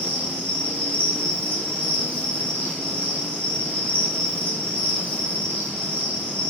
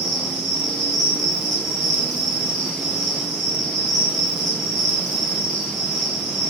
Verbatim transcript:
(no speech)